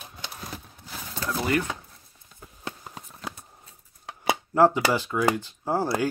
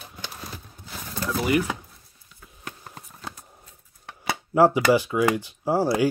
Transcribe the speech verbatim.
I believe. Not the best grades. Oh, the eight.